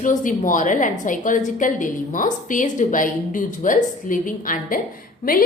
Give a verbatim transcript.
Explores the moral and psychological dilemmas faced by individuals living under